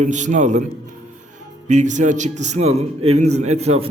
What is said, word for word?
Görüntüsünü alın. Bilgisayar çıktısını alın. Evinizin etrafını